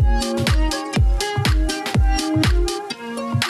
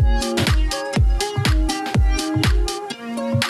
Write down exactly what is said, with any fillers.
(no speech)